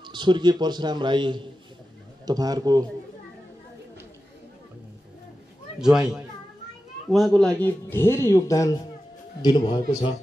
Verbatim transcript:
स्वर्गीय परशुराम राई तपाईहरुको ज्वाइँ उहाँको लागि धेरै योगदान दिनुभएको छ।